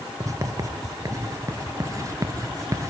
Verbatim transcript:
(no speech)